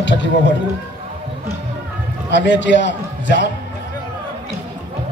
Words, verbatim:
থাকিব পাৰোঁ। আমি এতিয়া যাম।